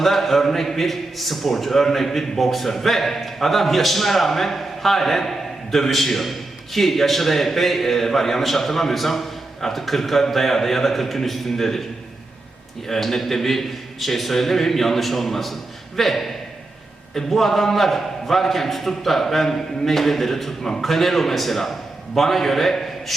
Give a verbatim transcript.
da örnek bir sporcu, örnek bir boksör ve adam yaşına rağmen halen dövüşüyor. Ki yaşı da epey e, var, yanlış hatırlamıyorsam artık kırka dayadı ya da kırkın üstündedir. E, nette bir şey söylemeyeyim, yanlış olmasın. Ve e, bu adamlar varken tutup da ben Mayweather'ı tutmam. Canelo mesela bana göre